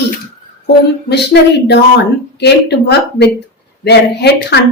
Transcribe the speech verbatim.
whom missionary Don came to work with, were headhunted